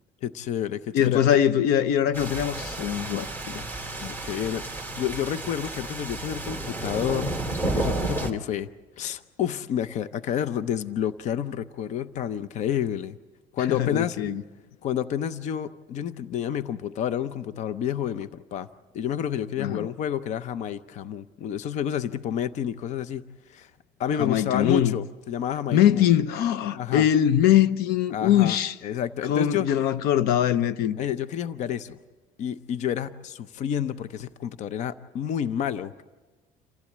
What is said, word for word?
Qué chévere, qué Y después chévere. ahí, y, y ahora que no tenemos, eh, jugar. Y ya. Ok, bueno, Yo, yo recuerdo que antes de yo tener computador, ¿qué me fue? Uf, me acaba, acaba de re- desbloquear un recuerdo tan increíble. Cuando De apenas, que, cuando apenas yo, yo ni tenía mi computador, era un computador viejo de mi papá. Y yo me acuerdo que yo quería jugar un ajá. juego que era Jamaica Mu. Uno de esos juegos así tipo Metin y cosas así. A mí me Jamaica gustaban Moon. mucho. Se llamaba Jamaica Mu. Metin. ¡Ah! Ajá, El Metin. ajá, Ush. exacto. Entonces Con, yo, yo no me acordaba del Metin. Ay, yo quería jugar eso. Y, y yo era sufriendo porque ese computador era muy malo.